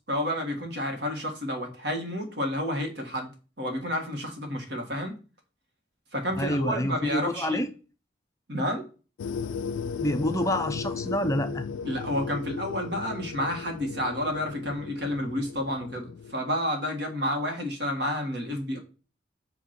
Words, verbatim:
فهو بقى ما بيكونش عارف هل الشخص دوت هيموت ولا هو هيقتل حد، هو بيكون عارف ان الشخص ده في مشكله، فاهم؟ فكان في ايوه الاول ما ايوه، فبيقبضوا بيعرفش. عليه؟ نعم. بيقبضوا بقى على الشخص ده ولا لا؟ لا هو كان في الاول بقى مش معاه حد يساعد ولا بيعرف يكم- يكلم البوليس طبعا وكده، فبقى ده جاب معاه واحد يشتغل معاه من الاف بي